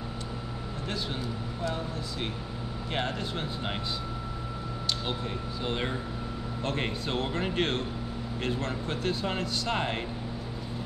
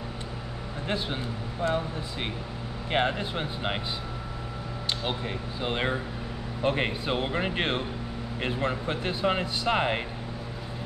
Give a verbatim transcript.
And this one, well, let's see. Yeah, this one's nice. Okay, so there. Okay, so what we're gonna do is we're gonna put this on its side